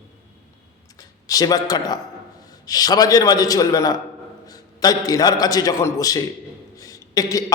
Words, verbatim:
সে ব্যাখ্যাটা সমাজের মাঝে চলবে না। তাই তেনার কাছে যখন বসে একটি